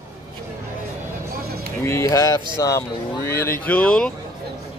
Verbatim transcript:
We have some really cool